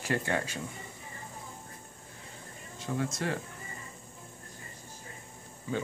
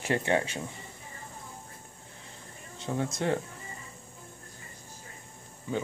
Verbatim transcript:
kick action. So that's it.